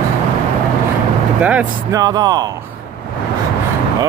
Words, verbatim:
That's not all.